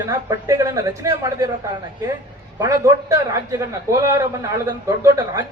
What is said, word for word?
ಜನ ಪಠ್ಯಗಳನ್ನ ರಚನೆ ಮಾಡದೇ ಇರೋ ಕಾರಣಕ್ಕೆ ಬಹಳ ದೊಡ್ಡ ರಾಜ್ಯಗಳನ್ನ ಕೋಲಾರವನ್ನು ಆಳದಂತ ದೊಡ್ಡ ದೊಡ್ಡ ರಾಜ್ಯ